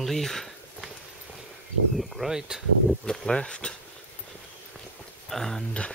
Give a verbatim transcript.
Leave. Look right, look left, and